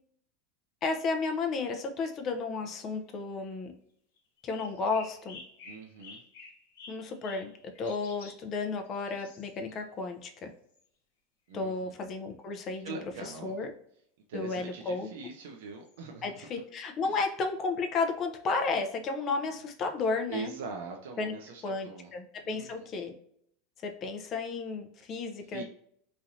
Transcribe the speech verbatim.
Essa é a minha maneira. Se eu tô estudando um assunto que eu não gosto, Uhum. vamos supor, eu tô estudando agora mecânica quântica. Tô Uhum. fazendo um curso aí Que de um legal. professor, do Hélio Interessante e Couto. difícil, viu. É difí não é tão complicado quanto parece, é que é um nome assustador, né. Exato, é um nome Mecânica assustador. quântica, você pensa o Uhum. quê? Você pensa em física